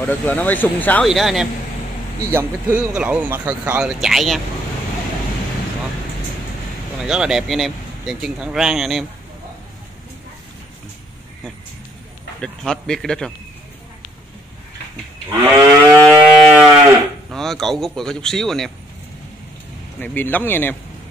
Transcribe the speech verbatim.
Được là nó mới sung sáo gì đó anh em. Cái dòng cái thứ cái lỗ mà khờ khờ là chạy nha. Đó. Con này rất là đẹp nha anh em. Dàn chân thẳng rang nha anh em. Đít hết biết cái đít không? Nó cổ rút rồi có chút xíu anh em. Cái này pin lắm nha anh em.